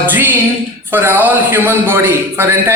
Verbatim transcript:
gene for all human body, for entire